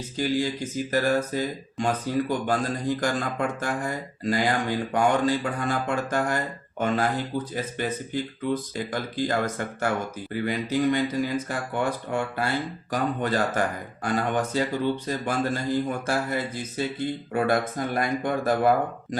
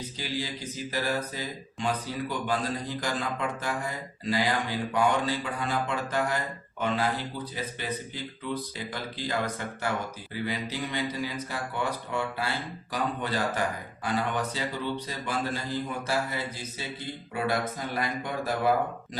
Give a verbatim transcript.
इसके लिए किसी तरह से मशीन को बंद नहीं करना पड़ता है, नया मेन पावर नहीं बढ़ाना पड़ता है और ना ही कुछ स्पेसिफिक टूल्स एकल की आवश्यकता होती। प्रिवेंटिव मेंटेनेंस का कॉस्ट और टाइम कम हो जाता है, अनावश्यक रूप से बंद नहीं होता है, जिससे कि प्रोडक्शन लाइन पर दबाव